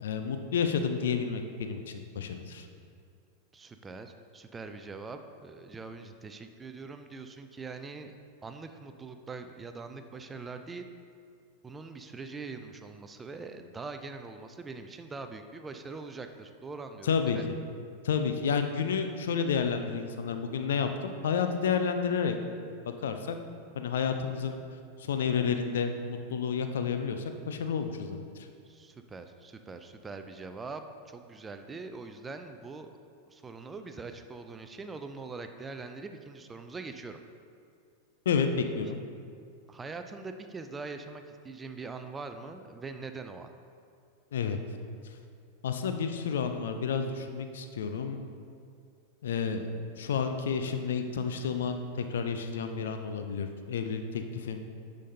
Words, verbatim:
Ee, mutlu yaşadım diyebilmek benim için başarıdır. Süper. Süper bir cevap. Ee, cevabın için teşekkür ediyorum. Diyorsun ki yani anlık mutluluklar ya da anlık başarılar değil, bunun bir sürece yayılmış olması ve daha genel olması benim için daha büyük bir başarı olacaktır. Doğru anlıyorum, değil Tabii mi? ki. Tabii ki. Yani günü şöyle değerlendirir insanlar. Bugün ne yaptım? Hayatı değerlendirerek bakarsak, hani hayatımızın son evrelerinde mutluluğu yakalayabiliyorsak başarılı olmuş demektir. Süper, süper, süper bir cevap. Çok güzeldi. O yüzden bu sorunu bize açık olduğun için olumlu olarak değerlendirip ikinci sorumuza geçiyorum. Evet, bekliyorum. Hayatında bir kez daha yaşamak isteyeceğin bir an var mı ve neden o an? Evet. Aslında bir sürü an var. Biraz düşünmek istiyorum. Ee, şu anki eşimle ilk tanıştığıma tekrar yaşayacağım bir an olabilir. Evlilik teklifim